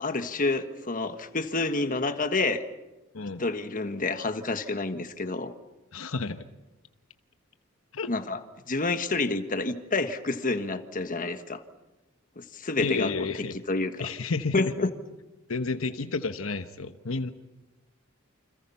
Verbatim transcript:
ある種、その複数人の中で一人いるんで恥ずかしくないんですけど、はい。なんか自分一人で行ったら一対複数になっちゃうじゃないですか。すべてがもう敵というか。全然敵とかじゃないですよ。みん